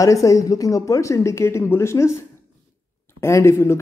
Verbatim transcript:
R S I is looking upwards, indicating bullishness. And if you look